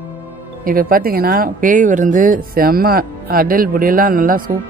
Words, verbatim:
இப்போ பார்த்தீங்கன்னா பேய் விருந்து செம்ம அடல் பொடியெல்லாம் நல்லா சூப்பர்